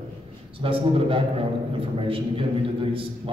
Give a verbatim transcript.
So that's a little bit of background information. Again, we did these